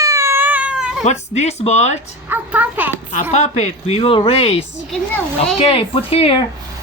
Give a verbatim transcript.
What's this, Bolt? A puppet. A puppet. We will race. You're gonna race. Okay, put here.